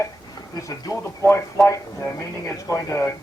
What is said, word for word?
This is a dual deploy flight, uh, meaning it's going to